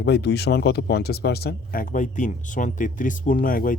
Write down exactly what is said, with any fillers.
এক বাই দুই সমান কত? পঞ্চাশ পার্সেন্ট। এক বাই তিন সমান তেত্রিশ পূর্ণ এক বাই